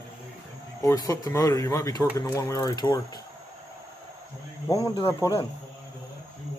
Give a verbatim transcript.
Oh, we flipped the motor. You might be torquing the one we already torqued. What one did I put in?